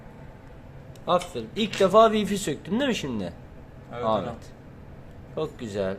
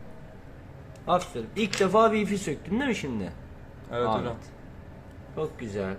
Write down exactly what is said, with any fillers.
Aferin. İlk defa Wi-Fi söktün değil mi şimdi? Evet Ahmet. Hocam. Çok güzel.